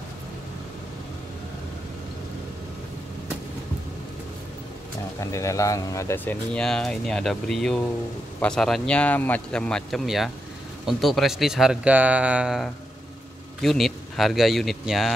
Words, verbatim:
yang akan dilelang. Ada Xenia, ini ada Brio. Pasarannya macam-macam ya. Untuk preslis harga unit, harga unitnya